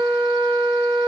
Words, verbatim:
(no speech)